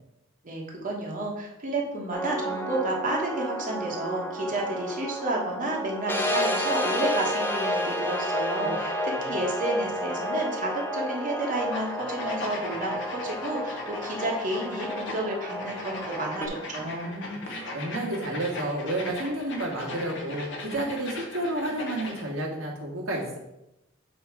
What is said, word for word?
네, 그건요. 플랫폼마다 정보가 빠르게 확산돼서 기자들이 실수하거나 맥락이 틀려서 오해가 생기는 일이 늘었어요. 특히 에스엔에스에서는 자극적인 헤드라인만 퍼지면서 논란이 커지고 또 기자 개인이 공격을 받는 경우도 많아졌죠. 음, 맥락이 달려서 오해가 생기는 걸 막으려고 기자들이 실제로 활용하는 전략이나 도구가 있어.